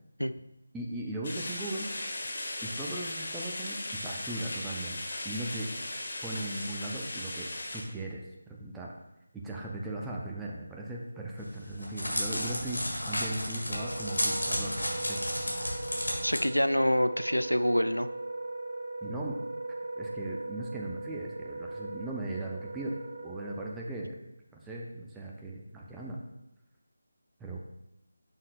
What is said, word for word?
Y, y, y lo buscas en Google y todos los resultados son basura totalmente. Y no te ponen en ningún lado lo que tú quieres preguntar. Y ChatGPT lo hace a la primera, me parece perfecto en ese sentido. Yo, yo lo estoy ampliando su uso a como buscador. Sí. O sea que ya no te fías de Google, ¿no? No, es que no es que no me fíe, es que los- no me da lo que pido. Google me parece que, no sé, no sé a qué, a qué anda. Pero